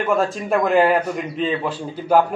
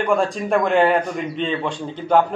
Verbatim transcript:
কথা চিন্তা করে এতদিন বিয়ে বসেনি, কিন্তু আপনি